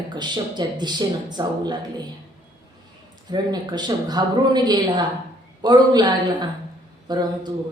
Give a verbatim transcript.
कश्यपच्या दिशेनं जाऊ लागले. हिरण्यकश्यप घाबरून गेला, पळू लागला, परंतु